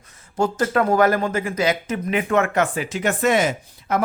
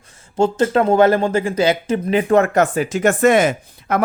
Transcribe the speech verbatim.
প্রত্যেকটা মোবাইলের মধ্যে কিন্তু অ্যাক্টিভ নেটওয়ার্ক আছে, ঠিক আছে।